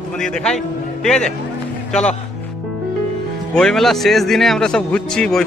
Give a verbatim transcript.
তোমাদের দেখাই, ঠিক আছে? চলো, বইমেলা শেষ দিনে আমরা সব ঘুরছি। বই